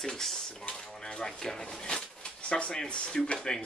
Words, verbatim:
Smile whenever I go. Stop saying stupid things.